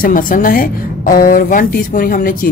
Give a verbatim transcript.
से मसलना है और वन टीस्पून हमने चीनी